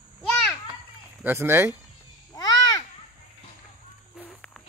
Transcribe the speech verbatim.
Yeah. That's an A?